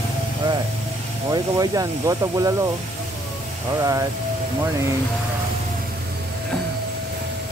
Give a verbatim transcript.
Alright. Okay ka ba dyan? Goto Bulalo. Alright. Good morning.